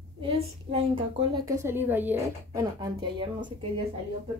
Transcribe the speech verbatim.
Es la Inca Kola que ha salido ayer. Bueno, anteayer, no sé qué día salió, pero